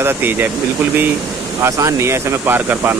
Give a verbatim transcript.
ज़्यादा तेज है, बिल्कुल भी आसान नहीं है ऐसे में पार कर पाना।